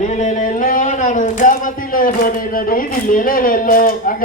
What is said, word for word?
le le le lo, non già mattina fuori da lì, le le le lo.